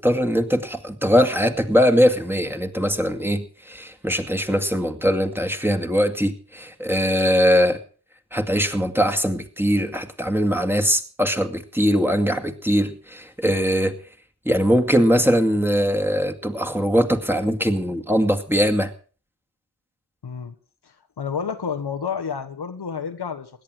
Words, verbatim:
تضطر ان انت تح- تغير حياتك بقى مية في المية. يعني انت مثلا ايه، مش هتعيش في نفس المنطقة اللي انت عايش فيها دلوقتي. آه هتعيش في منطقة احسن بكتير، هتتعامل مع ناس اشهر بكتير وانجح بكتير. آه يعني ممكن مثلا آه تبقى خروجاتك في اماكن انضف بيامة. امم ما انا بقول لك هو الموضوع يعني برضو هيرجع لشخص